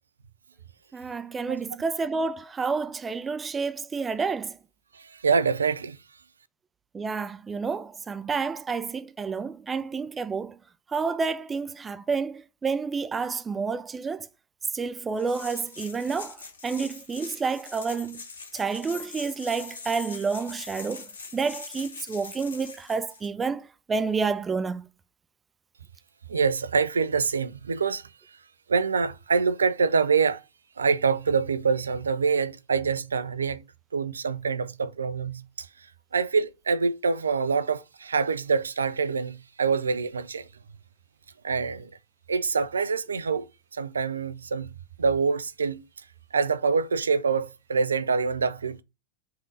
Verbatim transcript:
Uh, can we discuss about how childhood shapes the adults? Yeah, definitely. Yeah, you know, sometimes I sit alone and think about how that things happen when we are small children still follow us even now, and it feels like our childhood is like a long shadow that keeps walking with us even when we are grown up. Yes, I feel the same because when uh, I look at the way I talk to the people or the way I just uh, react to some kind of the problems, I feel a bit of a lot of habits that started when I was very much young, and it surprises me how sometimes some the old still has the power to shape our present or even the future.